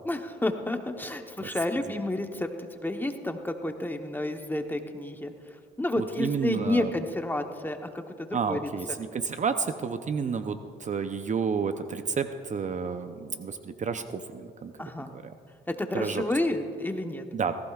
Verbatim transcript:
Слушай, а любимый рецепт у тебя есть там какой-то именно из этой книги? Ну вот Вот если не именно консервация, а какой-то А, другой окей, если не рецепт. консервация, то вот именно вот ее этот рецепт, э, господи, пирожков именно конкретно Ага. говоря. Это Пирожок дрожжевые сделать. или нет? Да.